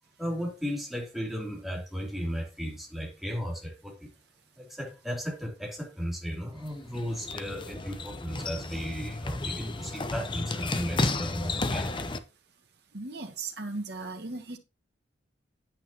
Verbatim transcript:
Uh, what feels like freedom at twenty might feels like chaos at forty. Accept, accept, acceptance, you know, uh, grows uh, in importance as we uh, begin to see patterns amidst uh, modern reality. Yes, and uh, you know,